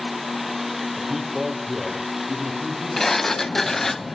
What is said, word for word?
Good boy girl, give me cookies.